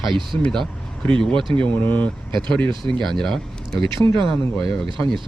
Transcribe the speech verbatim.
다 있습니다. 그리고 이거 같은 경우는 배터리를 쓰는 게 아니라 여기 충전하는 거예요. 여기 선이 있어